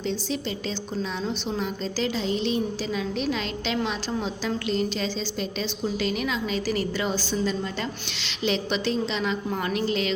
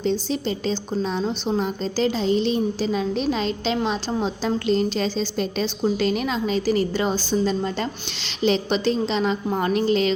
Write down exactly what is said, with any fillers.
వేసి పెట్టేసుకున్నాను. సో నాకైతే డైలీ ఇంతేనండి. నైట్ టైం మాత్రం మొత్తం క్లీన్ చేసేసి పెట్టేసుకుంటేనే నాకైతే నిద్ర వస్తుందన్నమాట. లేకపోతే ఇంకా నాకు మార్నింగ్ లే